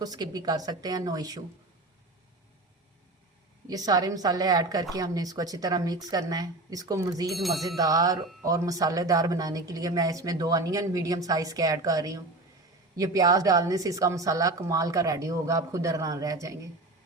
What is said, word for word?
को स्किप भी कर सकते हैं, नो इशू। ये सारे मसाले ऐड करके हमने इसको अच्छी तरह मिक्स करना है। इसको मज़ीद मज़ेदार और मसालेदार बनाने के लिए मैं इसमें दो अनियन मीडियम साइज़ के ऐड कर रही हूँ। ये प्याज डालने से इसका मसाला कमाल का रेडी होगा, आप खुद हैरान रह जाएंगे।